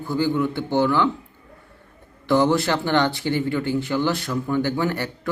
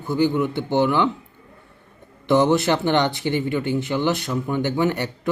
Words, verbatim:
খুবই গুরুত্বপূর্ণ। তো অবশ্যই আপনারা আজকের এই ভিডিওটি ইনশাআল্লাহ সম্পূর্ণ দেখবেন। একটু